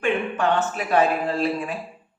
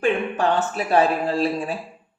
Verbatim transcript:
എപ്പോഴും പാസ്റ്റിലെ കാര്യങ്ങളിൽ ഇങ്ങനെ